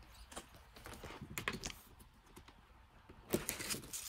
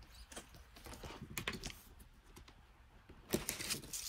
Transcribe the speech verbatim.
(no speech)